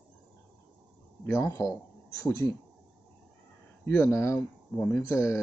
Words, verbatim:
良好促进。越南我们在